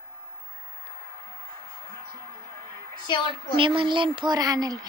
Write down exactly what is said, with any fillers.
शेवट मी म्हणले फोर हाणेल.